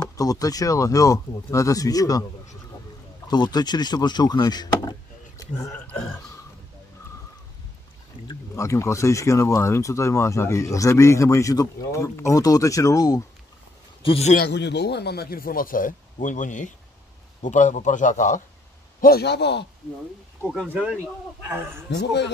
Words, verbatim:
To odteče, ale jo, ne, to je svíčka. To odteče, když to prošťouchneš. Nějakým klasejčkem, nebo já nevím, co tady máš, nějaký hřebík, nebo něčím to, ono to odteče dolů. Ty, ty jsou nějak hodně dlouho, mám nějaké informace o, o nich, o, pra, o pražákách. Hele, žába! Koukám zelený.